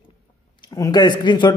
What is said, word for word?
उनका स्क्रीनशॉट